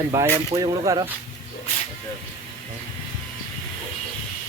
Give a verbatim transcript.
Bayan po yung lugar, oh.